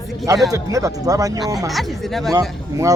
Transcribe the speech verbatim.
Abe tetuneta tutwaba nyoma.